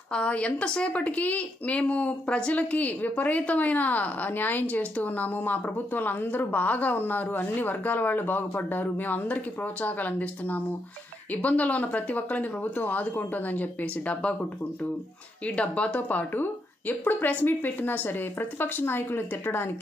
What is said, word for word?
ఎంతసేపటికి మేము ప్రజలకి విపరీతమైన న్యాయం చేస్తూ ఉన్నాము, మా ప్రభుత్వాలు అందరూ బాగా ఉన్నారు, అన్ని వర్గాల వాళ్ళు బాగుపడ్డారు, మేము అందరికీ ప్రోత్సాహకాలు అందిస్తున్నాము, ఇబ్బందుల్లో ఉన్న ప్రతి ఒక్కరిని ప్రభుత్వం ఆదుకుంటుందని చెప్పేసి డబ్బా కొట్టుకుంటూ, ఈ డబ్బాతో పాటు ఎప్పుడు ప్రెస్ మీట్ పెట్టినా సరే ప్రతిపక్ష నాయకుల్ని తిట్టడానికి